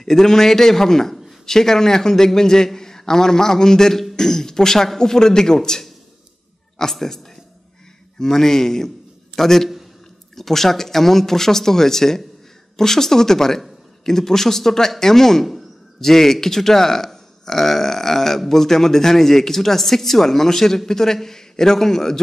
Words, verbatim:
এদের মনে হয় এটাই ভাবনা। সেই কারণে এখন দেখবেন যে আমার মা বোনদের পোশাক উপরের দিকে উঠছে আস্তে আস্তে, মানে তাদের পোশাক এমন প্রশস্ত হয়েছে, প্রশস্ত হতে পারে কিন্তু প্রশস্তটা এমন যে কিছুটা বলতে আমার দ্বিধা নেই যে কিছুটা সেক্সুয়াল, মানুষের ভিতরে এরকম